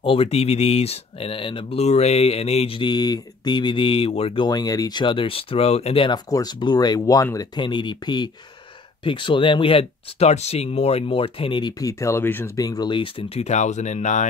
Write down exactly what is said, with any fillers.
over D V Ds, and, and a Blu-ray and H D D V D were going at each other's throat. And then, of course, Blu-ray one with a ten eighty p pixel. Then we had start seeing more and more ten eighty p televisions being released in two thousand nine.